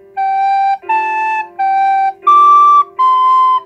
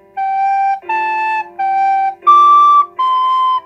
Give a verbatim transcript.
(no speech)